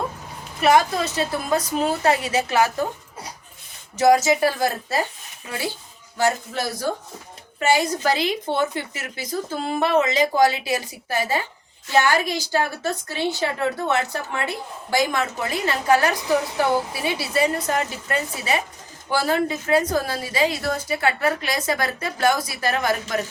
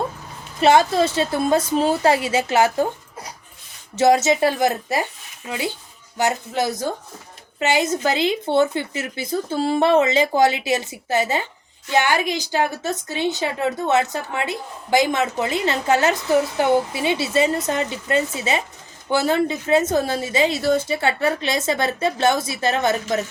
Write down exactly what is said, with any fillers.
Cloth ಅಷ್ಟೇ ತುಂಬ smooth ಆಗಿದೆ. ಕ್ಲಾತು ಜಾರ್ಜೆಟಲ್ಲಿ ಬರುತ್ತೆ ನೋಡಿ, ವರ್ಕ್ ಬ್ಲೌಸು. ಪ್ರೈಸ್ ಬರೀ ಫೋರ್ ಫಿಫ್ಟಿ ರುಪೀಸು. ತುಂಬ ಒಳ್ಳೆ ಕ್ವಾಲಿಟಿಯಲ್ಲಿ ಸಿಗ್ತಾ ಇದೆ. ಯಾರಿಗೆ ಇಷ್ಟ ಆಗುತ್ತೋ ಸ್ಕ್ರೀನ್ ಶಾಟ್ ಹೊಡೆದು ವಾಟ್ಸಪ್ ಮಾಡಿ ಬೈ ಮಾಡ್ಕೊಳ್ಳಿ. ನಾನು ಕಲರ್ಸ್ ತೋರಿಸ್ತಾ ಹೋಗ್ತೀನಿ. ಡಿಸೈನು ಸಹ ಡಿಫ್ರೆನ್ಸ್ ಇದೆ, ಒಂದೊಂದು ಡಿಫ್ರೆನ್ಸ್ ಒಂದೊಂದಿದೆ. ಇದು ಅಷ್ಟೇ ಕಟ್ ವರ್ಕ್ ಲೇಸೇ ಬರುತ್ತೆ. ಬ್ಲೌಸ್ ಈ ಥರ ವರ್ಕ್ ಬರುತ್ತೆ.